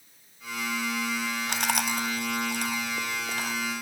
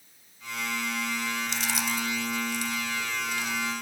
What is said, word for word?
(no speech)